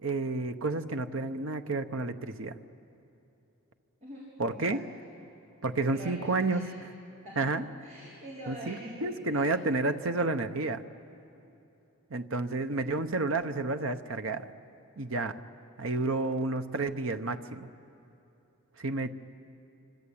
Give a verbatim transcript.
eh, cosas que no tuvieran nada que ver con la electricidad. ¿Por qué? Porque son cinco años. Increíble. Ajá. Y Son yo, cinco años que no voy a tener acceso a la energía. Entonces me llevo un celular, el celular se va a descargar. Y ya, ahí duró unos tres días máximo. Sí, me